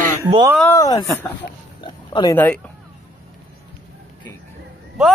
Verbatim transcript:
Boss! Ano yun, Hay?